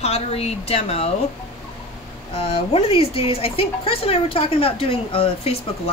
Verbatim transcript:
pottery demo. Uh, one of these days, I think Chris and I were talking about doing a Facebook Live.